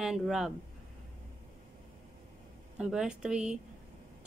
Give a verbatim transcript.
and rub. Number three,